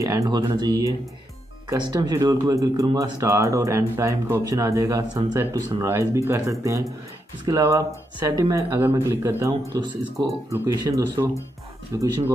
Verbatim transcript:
And हो जाना चाहिए। कस्टम शेड्यूल के ऊपर क्लिक करूँगा, स्टार्ट और एंड टाइम का ऑप्शन आ जाएगा। सनसेट टू सनराइज भी कर सकते हैं। इसके अलावा सेटिंग में अगर मैं क्लिक करता हूँ तो इसको लोकेशन दोस्तों लोकेशन को